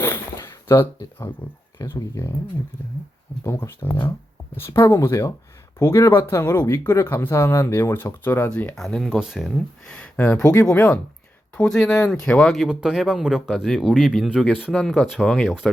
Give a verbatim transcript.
자, 아이고 계속 이게 이렇게 되네. 넘어갑시다 그냥. 십팔 번 보세요. 보기를 바탕으로 윗글을 감상한 내용을 적절하지 않은 것은, 에, 보기 보면 토지는 개화기부터 해방 무렵까지 우리 민족의 순환과 저항의 역사를